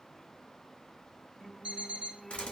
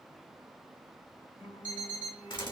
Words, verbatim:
(no speech)